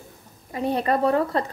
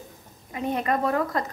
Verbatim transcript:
आणि हेका बरो खतखतो